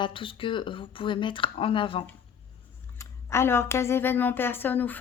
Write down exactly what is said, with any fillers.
tout ce que vous pouvez mettre en avant. Alors, cas événements, personnes ou